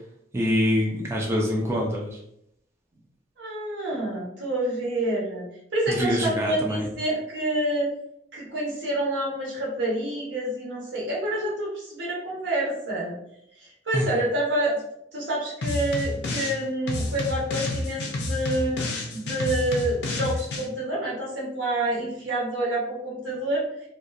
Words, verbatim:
e às vezes encontras. Ah, estou a ver. Por isso é que eles Devia estavam jogar a também. dizer que, que conheceram lá umas raparigas e não sei. Agora já estou a perceber a conversa. Pois olha, estava. Tu sabes que, que, hum, que o Eduardo gosta imenso de, de, de jogos de computador, não é? Está sempre lá enfiado a olhar para o computador